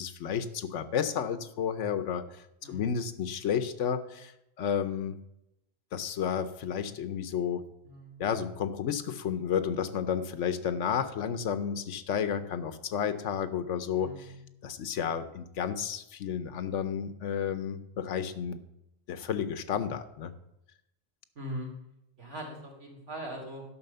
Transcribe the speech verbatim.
ist vielleicht sogar besser als vorher oder Mhm. zumindest nicht schlechter, ähm, dass da vielleicht irgendwie so Mhm. ja, so 'n Kompromiss gefunden wird und dass man dann vielleicht danach langsam sich steigern kann auf zwei Tage oder so. Mhm. Das ist ja in ganz vielen anderen, ähm, Bereichen der völlige Standard, ne? Mhm. Ja, das auf jeden Fall. Also